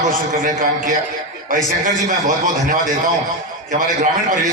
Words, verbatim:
घोषित करने का काम किया। भाई शंकर जी मैं बहुत बहुत धन्यवाद देता हूँ कि हमारे ग्रामीण परिवेश